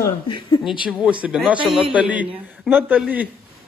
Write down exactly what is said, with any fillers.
Ничего себе, это наша Натали. Натали.